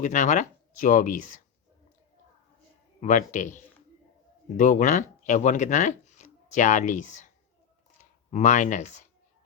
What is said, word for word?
कितना हमारा चौबीस बट्टे दो गुणा एफ वन कितना है चालीस माइनस